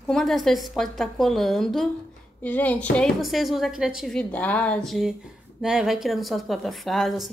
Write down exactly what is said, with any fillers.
Uma das vezes pode estar colando. E, gente, aí vocês usam a criatividade, né? Vai criando suas próprias frases.